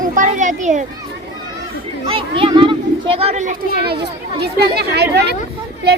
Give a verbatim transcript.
ऊपर ही रहती है। ये हमारा शेगांव रेलवे स्टेशन है जिस जिसमें हमने हाइड्रोलिक